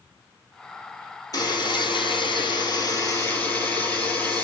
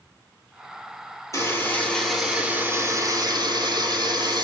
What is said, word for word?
(no speech)